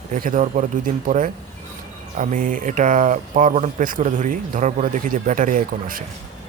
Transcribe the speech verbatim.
রেখে দেওয়ার পরে দুই দিন পরে আমি এটা পাওয়ার বাটন প্রেস করে ধরি, ধরার পরে দেখি যে ব্যাটারি আইকন আসে।